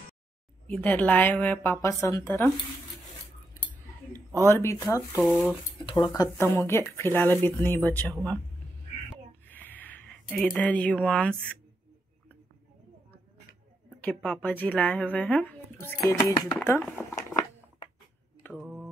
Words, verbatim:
इधर लाए हुए पापा संतरा, और भी था तो थोड़ा ख़त्म हो गया, फिलहाल अभी इतना ही बचा हुआ। इधर युवांश के पापा जी लाए हुए हैं उसके लिए जूता। तो